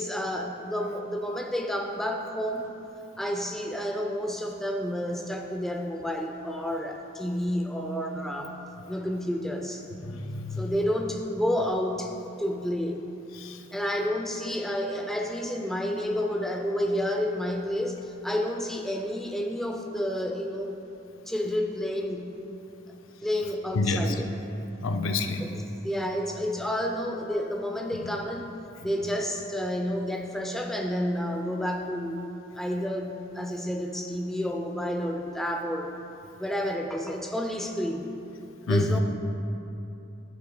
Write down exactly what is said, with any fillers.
uh, the, mo- the moment they come back home, I see uh, you know most of them uh, stuck to their mobile or T V or uh, you know computers. So they don't go out to play. And I don't see, uh, at least in my neighborhood uh, over here in my place, I don't see any any of the you know children playing playing Yes, outside. obviously. It's yeah, it's it's all no. The, the moment they come in, they just uh, you know get fresh up and then uh, go back to either, as I said, it's T V or mobile or tab or whatever it is. It's only screen. There's no